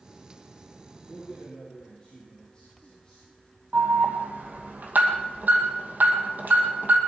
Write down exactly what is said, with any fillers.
We'll get another in two minutes.